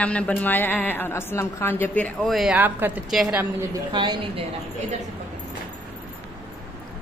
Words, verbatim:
हमने बनवाया है और असलम खान जबीर, ओए आपका तो चेहरा मुझे दिखाई नहीं दे रहा, इधर से